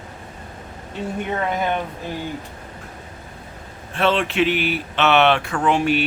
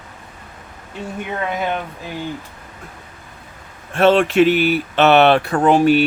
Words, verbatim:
In here I have a Hello Kitty uh, Kuromi